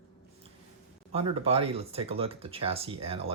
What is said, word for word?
Under the body, let's take a look at the chassis and electronics.